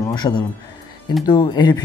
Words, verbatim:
অসাধারণ। কিন্তু এর